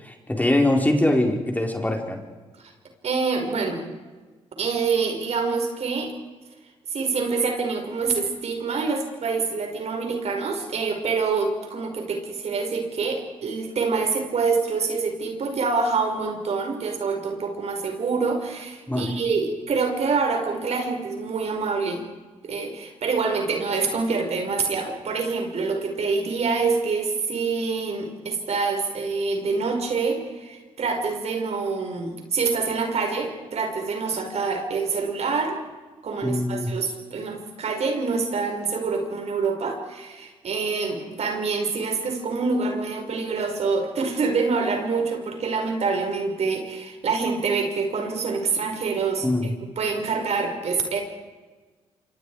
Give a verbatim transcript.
Que te lleven a un sitio y, y te desaparezcan. Eh, bueno, eh, digamos que sí, siempre se ha tenido como ese estigma en los países latinoamericanos, eh, pero como que te quisiera decir que el tema de secuestros y ese tipo ya ha bajado un montón, ya se ha vuelto un poco más seguro Vale. y creo que ahora con que la gente es muy amable, eh, pero igualmente no desconfiarte demasiado. Por ejemplo, lo que te diría es que si estás eh, de noche, trates de no, si estás en la calle, trates de no sacar el celular, como en Mm, espacios en la calle, no es tan seguro como en Europa. Eh, también si ves que es como un lugar medio peligroso, trates de no hablar mucho porque lamentablemente la gente ve que cuando son extranjeros mm. eh, pueden cargar pues,